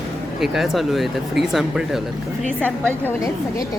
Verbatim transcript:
हे काय चालू आहे? तर फ्री सॅम्पल ठेवलेत का? फ्री सॅम्पल ठेवलेत, सगळे